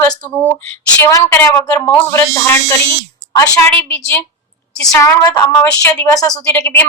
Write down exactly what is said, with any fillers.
વસ્તુનું સેવન કર્યા વગર મૌન વ્રત ધારણ કરી અષાઢી બીજ થી શ્રાવણ વદ અમાવસ્યા દિવસ સુધી એટલે કે બે